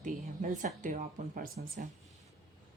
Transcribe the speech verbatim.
है, मिल सकते हो आप उन पर्सन से।